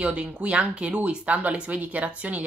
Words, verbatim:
in cui anche lui, stando alle sue dichiarazioni,